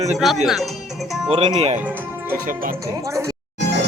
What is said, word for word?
রত্না ওরে নিয়ে আয় এইসব বাদ দে